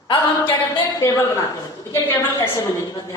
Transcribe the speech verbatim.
अब हम क्या करते हैं, टेबल बनाते हैं। देखिए टेबल कैसे बनेगी।